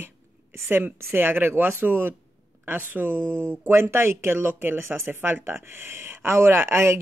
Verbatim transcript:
se, se agregó a su, a su cuenta y qué es lo que les hace falta. Ahora,